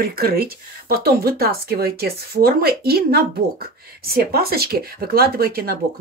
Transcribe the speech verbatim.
прикрыть, потом вытаскиваете с формы и на бок. Все пасочки выкладываете на бок.